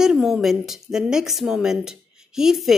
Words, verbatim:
moment, the next moment, he felt